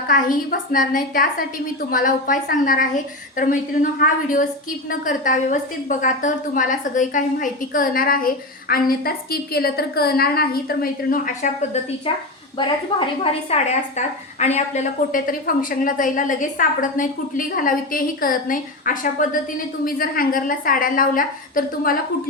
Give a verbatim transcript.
काहीही बसणार नाही, त्यासाठी मी तुम्हाला उपाय सांगणार आहे। तर मैत्रिणींनो, हा व्हिडिओ स्किप न करता व्यवस्थित बघा, तर तुम्हाला सगळी काही माहिती कळणार आहे, अन्यथा स्किप केलं तर कळणार नाही। तर मैत्रिणींनो, अशा पद्धतीच्या बऱ्याच भारी भारी साड्या असतात आणि आपल्याला कुठेतरी फंक्शनला जायला लगेच सापडत नाही, कुठली घालावी तेही कळत नाही। अशा पद्धतीने तुम्ही जर हँगरला साड्या लावल्या तर तुम्हाला कुठली